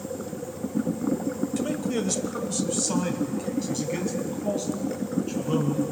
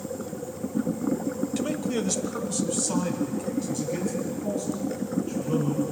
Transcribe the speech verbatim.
To make clear this purpose of side linkings is against the clause which alone